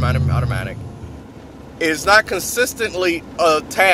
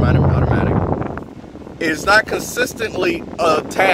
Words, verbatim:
automatic, is not consistently attacked.